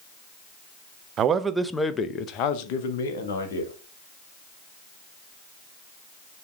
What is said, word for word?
However this may be, it has given me an idea.